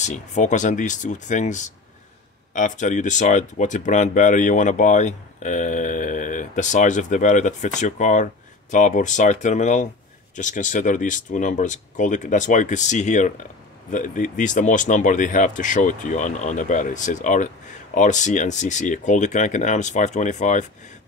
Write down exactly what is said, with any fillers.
See, focus on these two things. After you decide what brand battery you want to buy, uh, the size of the battery that fits your car, top or side terminal, just consider these two numbers. That's why you can see here, the, the, these the most number they have to show it to you on, on the battery. It says R, R C and C C A. Cold cranking amps five twenty-five,